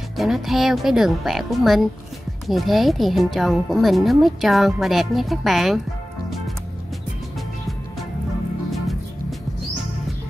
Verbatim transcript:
cho nó theo cái đường vẽ của mình. Như thế thì hình tròn của mình nó mới tròn và đẹp nha các bạn.